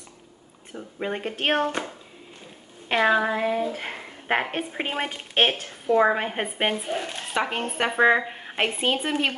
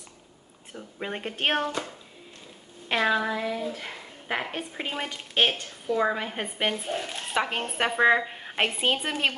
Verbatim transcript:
It's a really good deal. And that is pretty much it for my husband's stocking stuffer. I've seen some people